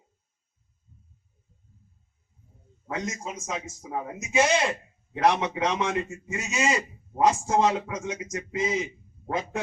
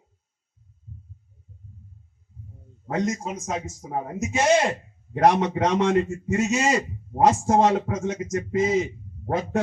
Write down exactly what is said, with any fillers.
మళ్ళీ కొనసాగిస్తున్నాడు. అందుకే గ్రామ గ్రామానికి తిరిగి వాస్తవాలు ప్రజలకు చెప్పి గొడ్డ